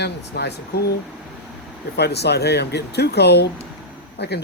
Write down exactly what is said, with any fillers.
It's nice and cool. If I decide, hey, I'm getting too cold, I can